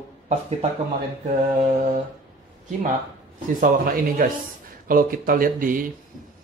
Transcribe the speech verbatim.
pas kita kemarin ke Cimap, sisa warna ini guys. Kalau kita lihat di